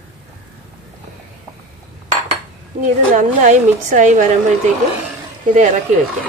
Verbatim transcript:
ഇനി ഇത് നന്നായി മിക്സായി വരുമ്പോഴത്തേക്കും ഇത് ഇറക്കി വയ്ക്കാം.